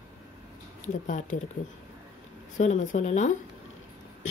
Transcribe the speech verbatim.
இந்த பார்ட் இருக்குது. ஸோ நம்ம சொல்லலாம்